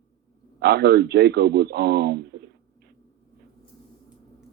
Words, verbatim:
I heard Jacob was um